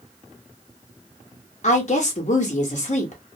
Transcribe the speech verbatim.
I guess the woozy is asleep.